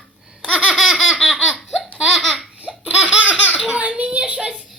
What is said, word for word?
Ой, мені щось